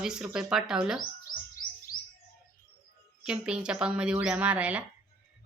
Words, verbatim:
वीस रुपये पाठवलं कॅम्पिंगच्या पांगमध्ये उड्या मारायला.